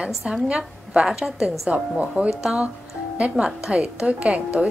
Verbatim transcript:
Hắn xám ngắt, vã ra từng giọt mồ hôi to. Nét mặt thầy tôi càng tối